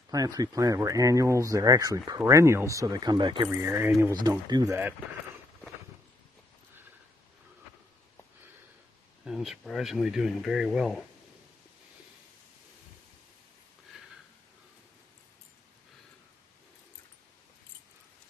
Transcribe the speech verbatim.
Plants we planted were annuals. They're actually perennials, so they come back every year. Annuals don't do that. And surprisingly doing very well.